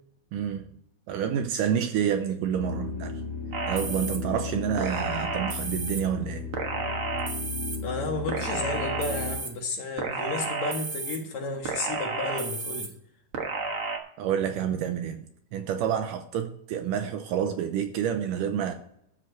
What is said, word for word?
إمم. طب يا ابني ما بتسألنيش ليه يا ابني كل مرة بالله؟ يالّا أنت ما تعرفش إن أنا طباخ قد الدنيا والّا إيه؟ انا ما باجيش اسالك بقى يا عم، بس بمناسبة بقى ان انت جيت فانا مش هسيبك بقى لما تقول لي. أقول لك يا عم تعمل إيه، أنت طبعًا حطيت ملح وخلاص بإيديك كده من غير ما